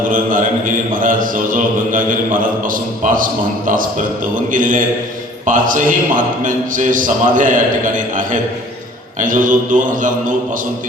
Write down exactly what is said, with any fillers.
नारायणगिरी महाराज जवळजवळ गंगागिरी महाराजपासून पाच महंतासपर्यंत होऊन गेलेले आहेत. पाचही महात्म्यांचे समाध्या या ठिकाणी आहेत आणि जवळजवळ दोन हजार नऊ पासून ते